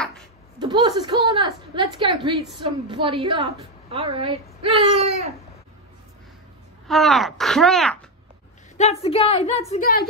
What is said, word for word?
The boss is calling us! Let's go beat somebody up! Alright. Ah, crap! That's the guy! That's the guy!